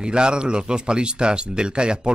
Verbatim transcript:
Aguilar, los dos palistas del kayak polo